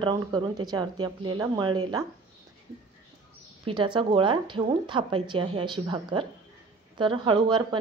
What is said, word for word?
Round करून त्याच्यावरती आपल्याला मळलेला पिठाचा गोळा ठेवून थापायची आहे अशी भाकर। तर हळूवारपणे